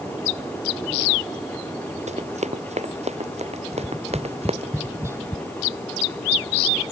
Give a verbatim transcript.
(no speech)